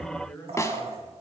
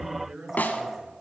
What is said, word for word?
Arizona